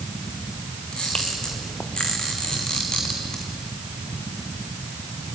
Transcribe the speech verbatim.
(no speech)